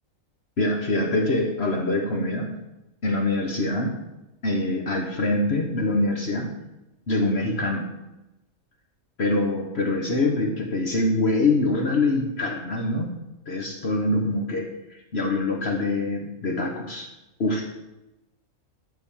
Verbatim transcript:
Fía- Fíjate que hablando de comida, en la universidad, eh, al frente de la universidad, llegó un mexicano, pero, pero ese de que te dice, güey, órale y carnal, ¿no? Entonces todo el mundo como que, y abrió un local de, de tacos. Uf,